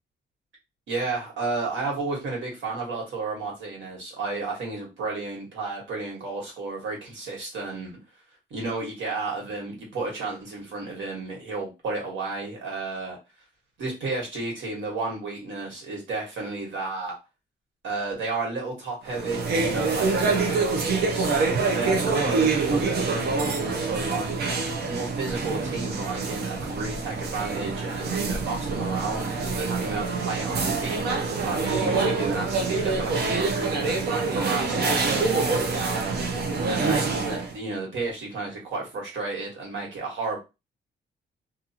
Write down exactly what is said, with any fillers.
Yeah, uh, I have always been a big fan of Lautaro Martinez. I, I think he's a brilliant player, brilliant goal scorer, very consistent. You know what you get out of him. You put a chance in front of him, he'll put it away. Uh, this P S G team, the one weakness is definitely that uh, they are a little top heavy. You know, Eh, like un they're caldito de costilla con arepa de they're queso more y el juguito, por aggressive, favor. also like more physical team, like in that can really take advantage and you know boss them around. They don't even have to play on the team. Like they can Igual really do an un absolute caldito de costilla con arepa y, y jugo, porfa. Um, and it makes the, you know the P S G players are quite frustrated and make it a horrible